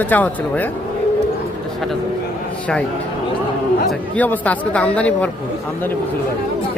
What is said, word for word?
চা হচ্ছিল ভাইয়া ষাট ষাট। আচ্ছা কি অবস্থা? আজকে তো আমদানি ভরপুর। আমদানি প্রচুর ভাই।